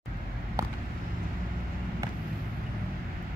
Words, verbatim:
(no speech)